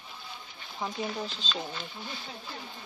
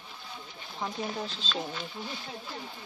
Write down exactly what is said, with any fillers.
旁边都是水泥。